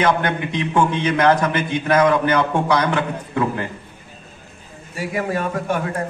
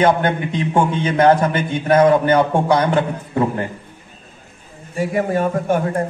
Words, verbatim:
आपने अपनी टीम को कि ये मैच हमने जीतना है और अपने आप को कायम रखना ग्रुप में? देखिए हम यहाँ पे काफी टाइम